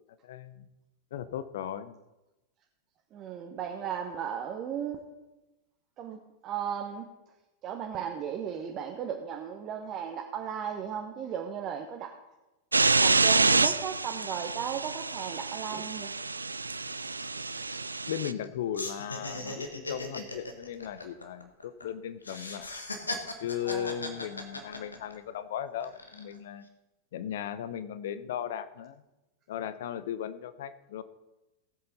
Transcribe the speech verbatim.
À, thế rất là tốt rồi. Ừm, bạn làm ở công ờm, chỗ bạn làm vậy thì bạn có được nhận đơn hàng đặt online gì không? Ví dụ như là bạn có đặt làm trên Facebook á, xong rồi cái có khách hàng đặt online không vậy? Bên mình đặc thù là mảng thi công hoàn thiện cho nên là chỉ là chốt đơn trên hợp đồng là chứ Ờ, mình hàng mình hàng mình có đóng gói ở đâu, hàng mình là nhận nhà thôi, mình còn đến đo đạc nữa, đo đạc xong là tư vấn cho khách rồi